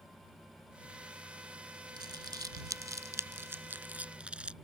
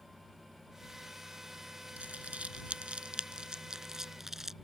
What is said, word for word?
(no speech)